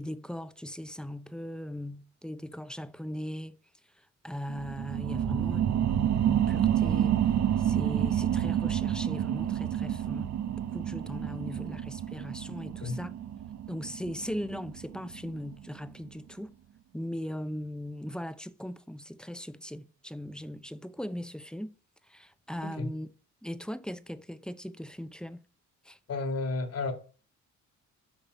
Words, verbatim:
décors, tu sais, c'est un peu euh, des décors japonais. Euh, Il y a vraiment une pureté. C'est c'est très recherché, vraiment très très fin. Beaucoup de jeux dans la, au niveau de la respiration et tout Oui. ça. Donc c'est c'est lent, c'est pas un film du- rapide du tout. Mais euh, voilà, tu comprends, c'est très subtil. J'aime, j'aime- j'ai beaucoup aimé ce film. Ok. Euh, et toi, qu'est-ce- quel, quel type de film tu aimes? Euh, alors,